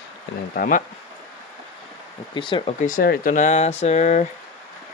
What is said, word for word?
Yan, tama. Okay sir, okay sir. Ito na sir.